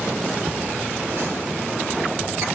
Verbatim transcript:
(no speech)